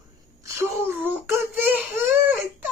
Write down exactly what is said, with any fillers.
Joe, look at the hair.